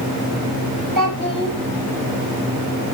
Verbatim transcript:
Daddy.